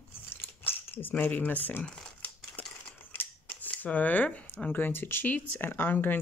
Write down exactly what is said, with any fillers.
is maybe missing. So I'm going to cheat and I'm going